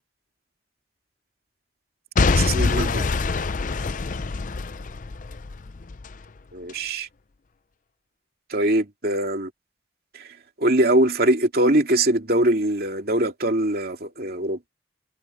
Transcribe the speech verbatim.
ماشي. طيب آم، قول لي أول فريق إيطالي كسب الدوري ال- دوري أبطال آه، أوروبا.